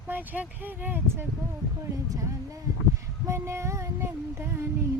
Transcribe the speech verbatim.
माझ्या घराचं गोकुळ झालं मन आनंदाने